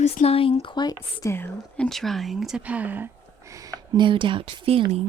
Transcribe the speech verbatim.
He was lying quite still and trying to purr, no doubt feeling